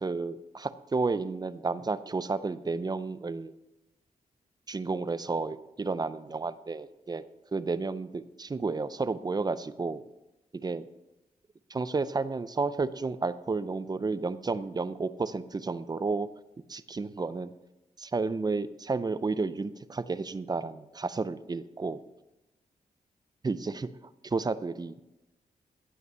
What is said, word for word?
그 학교에 있는 남자 교사들 네 명을 주인공으로 해서 일어나는 영화인데 이게 그 네 명 친구예요. 서로 모여가지고 이게 평소에 살면서 혈중 알코올 농도를 영 점 영오 퍼센트 정도로 지키는 거는 삶의 삶을 오히려 윤택하게 해준다라는 가설을 읽고 이제 교사들이